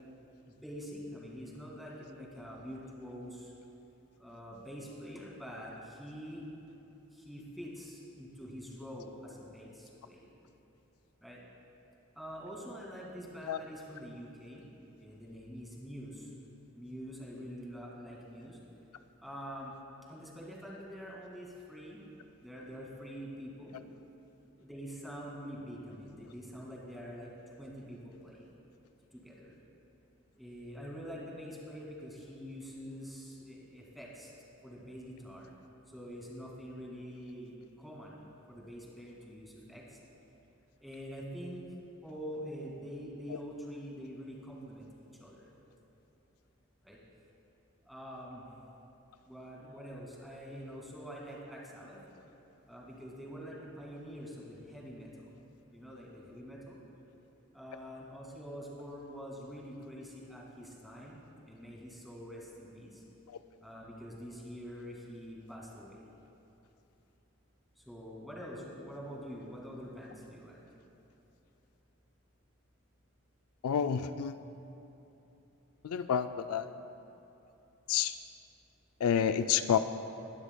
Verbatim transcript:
basic. I mean, he's not that he's like a virtuose uh, bass player, but he he fits into his role as a bass player, right? Uh, also, I like this band that is from the U K. Uh, the name is Muse. Muse, I really love, like Muse. Um, and despite the fact that there are only three, there there are three people. They sound really big. I mean, they, they sound like there are like twenty people playing together. Uh, I really like the bass player because he uses effects for the bass guitar, so it's nothing really common for the bass player to use effects. And I think all uh, they they all three they really complement each other, right? Um, what what else? I and also I like Black Sabbath. Uh, because they were like the pioneers of the heavy metal, you know, like the heavy metal. Uh, Ozzy Osbourne was really crazy at his time, and may his soul rest in peace, uh, because this year he passed away. So what else? What about you? What other bands do you like? Oh, other band that I, it's, uh, it's called.